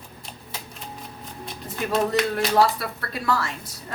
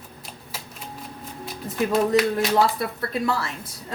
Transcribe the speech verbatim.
These people literally lost their freaking mind.